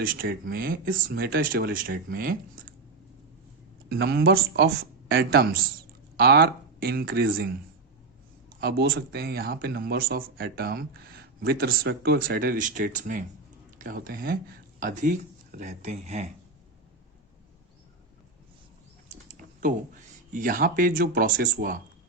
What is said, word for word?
State में, इस Meta stable state में numbers of atoms are increasing. अब बोल सकते हैं यहाँ पे numbers of atom with respect to excited states में क्या होते हैं, अधिक रहते हैं। तो यहाँ पे जो प्रोसेस हुआ